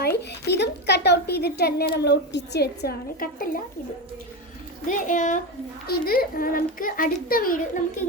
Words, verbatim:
ഇതും cut out ചെയ്തിട്ട് തന്നെ നമ്മൾ ഒട്ടിച്ച് വെച്ചതാണ്. കട്ടല്ല ഇത് ഇത് ഇത് നമുക്ക് അടുത്ത വീഡിയോ നമുക്ക്